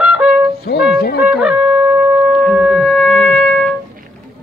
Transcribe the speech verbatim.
Soğuk soğuk.